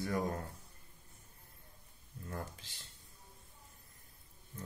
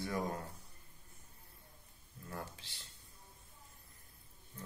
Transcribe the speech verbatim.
сделаю надпись.